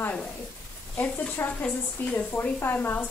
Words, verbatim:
highway. If the truck has a speed of forty-five miles